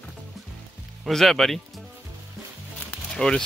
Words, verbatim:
What's that, buddy? Otis.